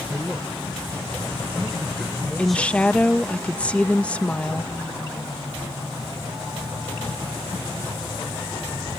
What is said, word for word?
In shadow, I could see them smile.